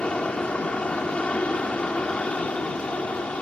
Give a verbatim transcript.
(no speech)